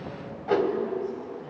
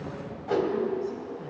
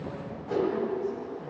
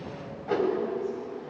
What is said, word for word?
(no speech)